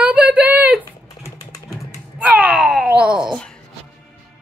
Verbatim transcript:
Oh, my bed! Oh!